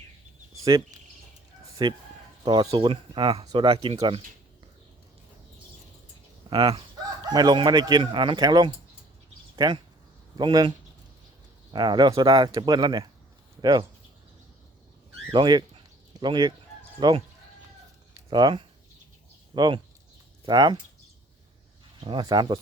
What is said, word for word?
สิบสิบต่อศูนย์อ่ะโซดากินก่อนอ่ะไม่ลงไม่ได้กินอ่ะน้ำแข็งลงแข็งลงหนึ่งอ่าเร็วโซดาจะเปิ้ลแล้วเนี่ยเร็วลงอีกลงอีกลงสองลงสามอ๋อสามต่อ